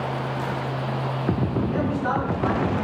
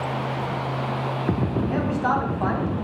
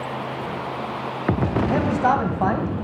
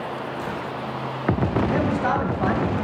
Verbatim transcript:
Then we started fighting.